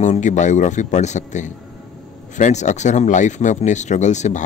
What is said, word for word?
में उनकी बायोग्राफी पढ़ सकते हैं। फ्रेंड्स, अक्सर हम लाइफ में अपने स्ट्रगल से